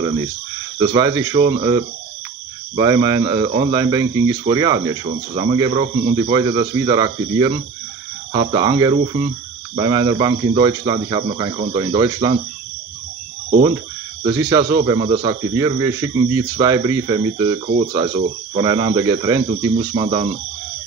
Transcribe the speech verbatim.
oder nicht. Das weiß ich schon, äh, weil mein äh, Online-Banking ist vor Jahren jetzt schon zusammengebrochen und ich wollte das wieder aktivieren. Habe da angerufen bei meiner Bank in Deutschland, ich habe noch ein Konto in Deutschland. Und das ist ja so, wenn man das aktivieren will, schicken die zwei Briefe mit äh, Codes, also voneinander getrennt, und die muss man dann